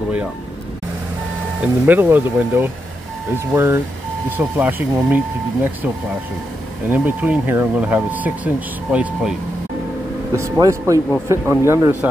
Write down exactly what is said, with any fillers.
the way up. In the middle of the window is where the sill flashing will meet the next sill flashing. And in between here I'm going to have a six inch splice plate. The splice plate will fit on the underside